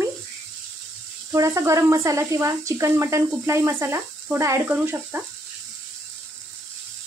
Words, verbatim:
थोडासा गरम मसाला किंवा चिकन मटन कुठलाही मसाला थोडा ॲड करू शकता.